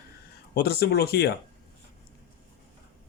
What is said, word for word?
Otra simbología.